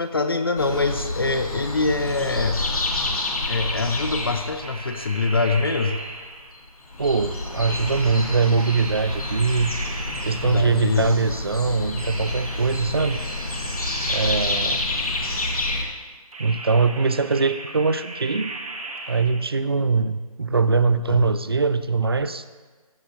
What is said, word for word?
ainda não, mas é, ele é, é ajuda bastante na flexibilidade mesmo. Pô, ajuda muito, né? Mobilidade aqui, questão de evitar lesão, evitar qualquer coisa, sabe? É... Então eu comecei a fazer ele porque eu machuquei. Aí eu tive um, um problema no tornozelo e tudo mais.